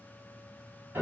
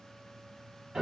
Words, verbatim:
(no speech)